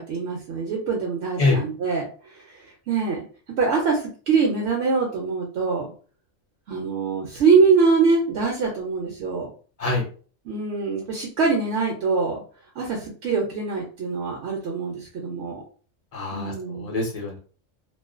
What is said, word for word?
て言いますので、じゅっぷんでも大事なええ。んで、ね、やっぱり朝すっきり目覚めようと思うと、あの、睡眠がね、大事だと思うんですよ。はい。うん、やっぱしっかり寝ないと、朝すっきり起きれないっていうのはあると思うんですけども。うああ、そん。うですよ